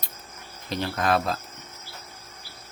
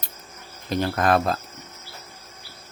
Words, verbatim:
Ganyang kahaba.